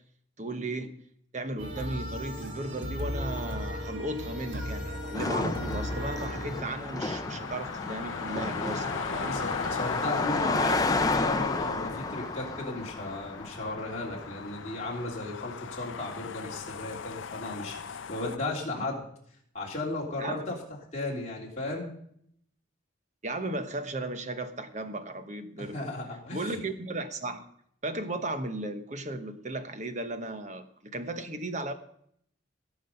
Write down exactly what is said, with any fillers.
تقول لي إيه، تعمل قدّامي طريقة البرجر دي وأنا هالقطها منّك يعني هاعلّمك، أصل مهما حكيت لي عنها مش مش هتعرف تفهّمني كلّها خلاص. بالضبط. لأ أنا في تريكات كده مش ه مش هاورّيها لك، لإن دي عاملة زي خلطة سلطة على برجر السرية كده، فأنا مش ما بادّيهاش لحد، عشان لو يا عم قررت أفتح تاني يعني فاهم؟ يا عم ما تخافش أنا مش هاجي أفتح جنبك عربية برجر. باقول لك إيه امبارح صح، فاكر مطعم ال الكشري اللي قُلت لك عليه ده اللي أنا اللي كان فاتح جديد على